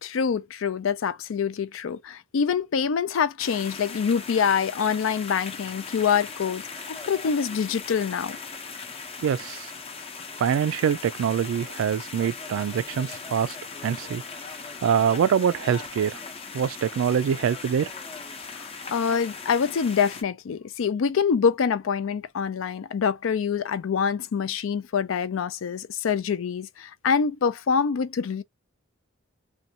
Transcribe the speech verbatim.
True, true. That's absolutely true. Even payments have changed, like U P I, online banking, Q R codes. Everything is digital now. Yes, financial technology has made transactions fast and safe. Uh, what about healthcare? Was technology help there? Uh, I would say definitely. See, we can book an appointment online. A doctor use advanced machine for diagnosis, surgeries, and perform with re-